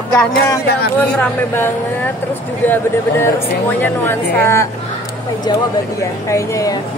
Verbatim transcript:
Ya ampun, rame banget. Terus juga bener-bener semuanya nuansa kayak Jawa berarti ya, kayaknya ya.